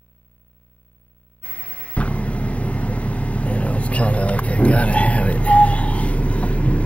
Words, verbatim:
And I was kind of like, I gotta have it.